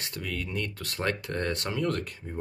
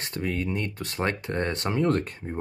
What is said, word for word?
Next we need to select uh, some music we want.